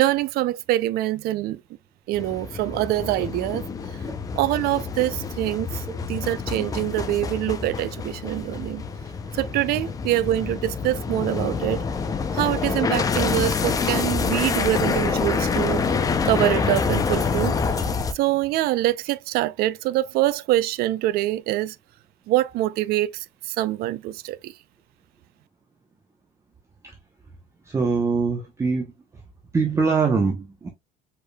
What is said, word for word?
learning from experiments and you know from others' ideas. All of these things, these are changing the way we look at education and learning. So today we are going to discuss more about it, how it is impacting us, what can we do as individuals to cover it up and fulfill. So yeah, let's get started. So the first question today is, what motivates someone to study? So pe- people are